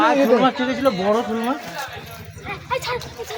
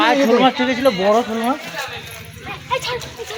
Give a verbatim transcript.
শোল মাছ ছিল বড় শোল মাছ।